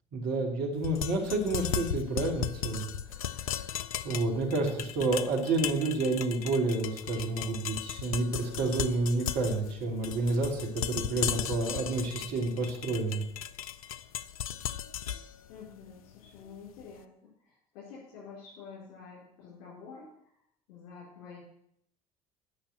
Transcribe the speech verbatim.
Да, я думаю, ну, я, кстати, думаю, что это и правильно в целом. Вот. Мне кажется, что отдельные люди, они более, скажем, могут быть непредсказуемы и уникальны, чем организации, которые примерно по одной системе построены. Мгм. Совершенно интересно. Спасибо тебе большое за этот разговор, за твои